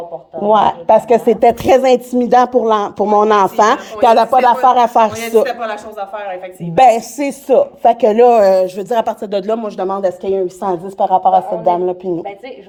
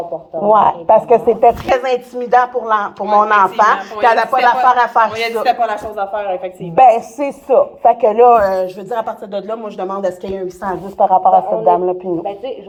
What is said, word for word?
Oui, parce que c'était très intimidant pour, pour ouais, mon enfant. Puis elle n'a pas d'affaire à faire ça. C'était pas la chose à faire, effectivement. Ben, c'est ça. Fait que là, euh, je veux dire, à partir de là, moi, je demande est-ce qu'il y a un huit cent dix par rapport ben, à cette dame-là, puis nous. Ben,